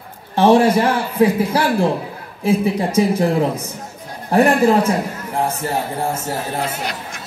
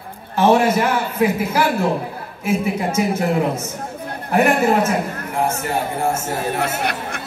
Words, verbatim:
Ahora ya festejando este cachencho de bronce. Adelante, Novachan. Gracias, gracias, gracias.